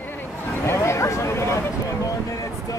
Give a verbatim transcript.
All right, one more minute still.